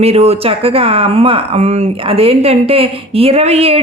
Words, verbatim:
మీరు చక్కగా అమ్మ అదేంటంటే ఇరవై ఏడు